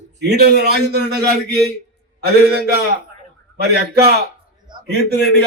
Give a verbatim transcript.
ఈటల రాజేంద్ర అన్న గారికి, అదేవిధంగా మరి అక్క కీర్తిరెడ్డి